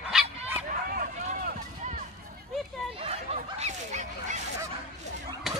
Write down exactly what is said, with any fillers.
Ethan!